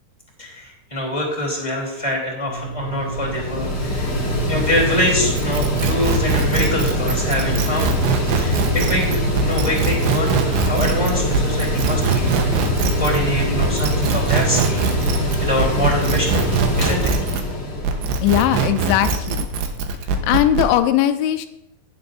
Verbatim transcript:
You know, workers well fed and often honored for their work. You know, their village, you know, tools and medical records have been found. It make you know we make wonder how advanced the society must be to coordinate you know something of that scale without modern machinery, isn't it? Yeah, exactly. And the organization